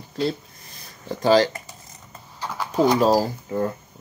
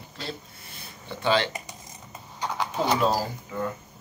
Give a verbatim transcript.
clip that I pull down there.